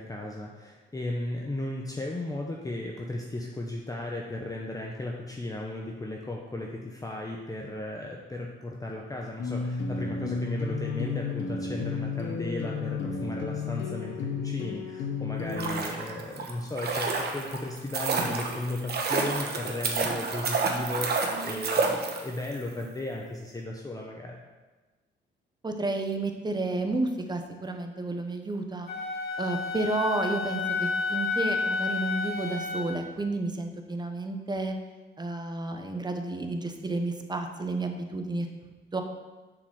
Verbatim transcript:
casa. Ehm, non c'è un modo che potresti escogitare per rendere anche la cucina una di quelle coccole che ti fai per per portarlo a casa? Non so, la prima cosa che mi è venuta in mente è appunto accendere una candela per profumare la stanza mentre cucini o magari, ehm, non so, cioè po potresti dare delle connotazioni per renderlo positivo e e bello per te anche se sei da sola magari. Potrei mettere musica, sicuramente quello mi aiuta, uhm, però io penso che finché magari non vivo da sola e quindi mi sento pienamente, uhm, in grado di di gestire i miei spazi, le mie abitudini e tutto